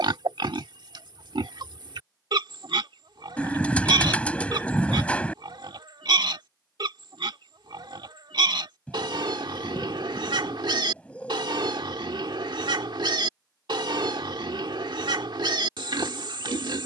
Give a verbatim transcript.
(no speech)